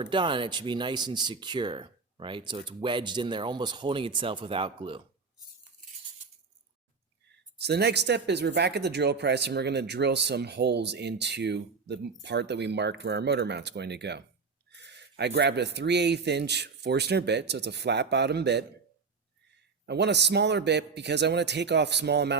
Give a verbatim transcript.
done, it should be nice and secure, right? So it's wedged in there, almost holding itself without glue. So the next step is we're back at the drill press and we're going to drill some holes into the part that we marked where our motor mount's going to go. I grabbed a three eighths inch Forstner bit, so it's a flat bottom bit. I want a smaller bit because I want to take off small amounts